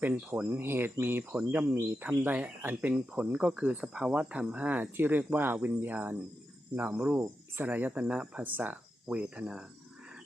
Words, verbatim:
เป็นผลเหตุมีผลย่อมมีทำใดอันเป็นผลก็คือสภาวะธรรมห้าที่เรียกว่าวิญญาณนามรูปสลายตนะผัสสะเวทนา